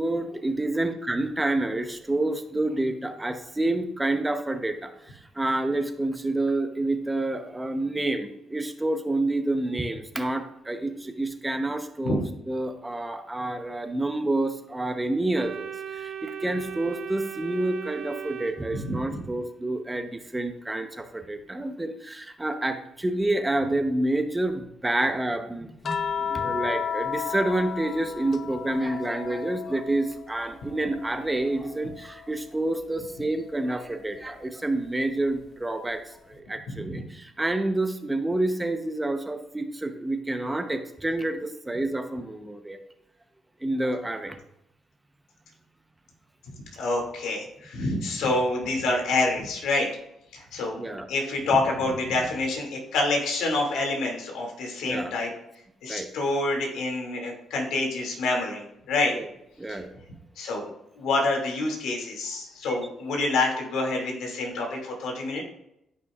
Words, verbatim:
but it isn't container. It stores the data as same kind of a data. Uh, let's consider with a, a name. It stores only the names, not uh, it, it cannot store the uh, our uh, numbers or any others. It can store the similar kind of a data. It's not stores the uh, different kinds of a data. Then uh, actually uh, the major back uh, like uh, disadvantages in the programming languages, that is an, in an array it's an, it stores the same kind of a data. It's a major drawbacks uh, actually. And this memory size is also fixed. We cannot extend the size of a memory in the array. So these are arrays, right? So Yeah, if we talk about the definition, a collection of elements of the same yeah, type is right. stored in uh, contiguous memory, right? Yeah, yeah. So what are the use cases? So would you like to go ahead with the same topic for thirty minutes?